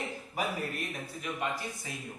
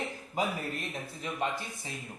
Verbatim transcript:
मन मेरी ढंग से जो बातचीत सही नहीं हो